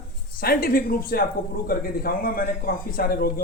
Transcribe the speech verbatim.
Scientific रूप से आपको प्रूव करके दिखाऊंगा। मैंने काफी सारे रोगियों